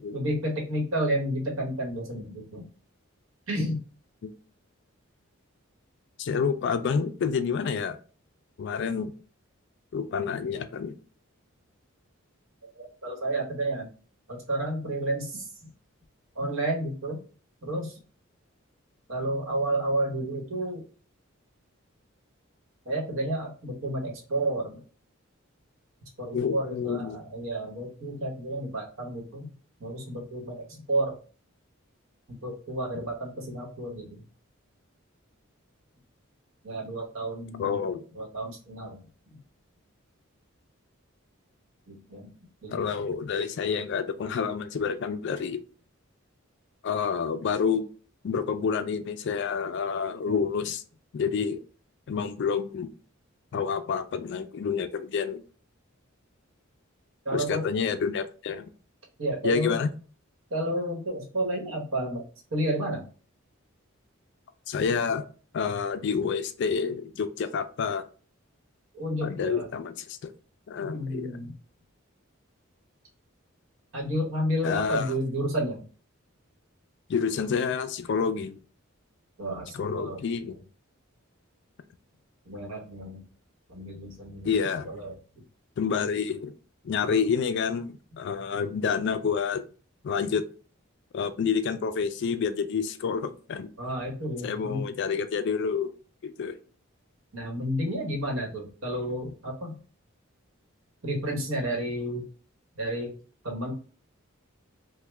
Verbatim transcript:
lebih ke teknikal yang ditekankan dosen itu. Saya lupa, abang kerja di mana ya? Kemarin lupa nanya kan. Kalau saya kerjanya, kalau sekarang freelance online gitu. Terus kalau awal-awal dulu itu saya kerjanya dokumen ekspor, ekspor keluar juga. Ya, itu saya kerjanya di Batam gitu. Harus dokumen ekspor untuk keluar dari Batam ke Singapura gitu. Ya dua tahun, oh. dua tahun setengah. Ya. Kalau dari saya nggak ada pengalaman sebenarnya dari uh, baru beberapa bulan ini saya uh, lulus, jadi emang belum tahu apa-apa tentang dunia kerjaan. Terus katanya ya dunia kerjaan. Ya, ya gimana? Kalau untuk sekolahnya apa? Kuliah mana? Saya Uh, di U S T Yogyakarta, oh, ada taman sistem. Uh, hmm. Iya. Ambil ambil uh, apa jurusannya? Jurusan saya psikologi. Wah, psikologi. Berat, iya. Sembari nyari ini kan uh, dana buat lanjut Uh, pendidikan profesi biar jadi psikolog kan. Oh, itu. Saya mau cari kerja dulu gitu. Nah, mendingnya di mana tuh? Kalau apa? Preference-nya dari dari teman